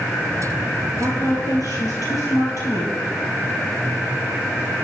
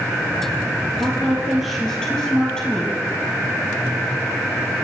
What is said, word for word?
Tell her that she's too smart to leave.